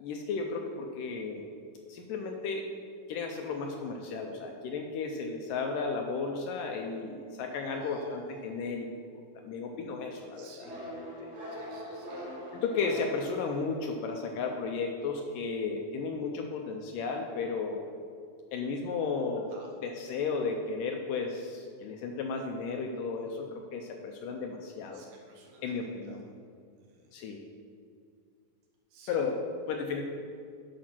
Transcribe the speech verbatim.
Y es que yo creo que porque simplemente quieren hacerlo más comercial, o sea, quieren que se les abra la bolsa y sacan algo bastante genérico. También opino eso, la verdad. Sí, sí, sí, sí. Siento que se apresuran mucho para sacar proyectos que tienen mucho potencial, pero el mismo deseo de querer, pues, que les entre más dinero y todo eso, creo que se apresuran demasiado, Siempre es una en mi opinión. Sí. Sí. Pero, pues, defini